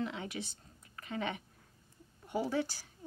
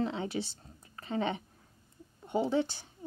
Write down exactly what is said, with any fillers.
I just kind of hold it